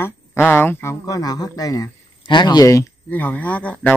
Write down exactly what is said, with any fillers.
À, không? Không, có nào hát đây nè. Hát cái gì? Cái hồi hát á. Đâu?